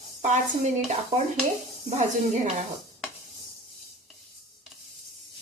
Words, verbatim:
पाच मिनिट आपण हे भाजून घेणार आहोत.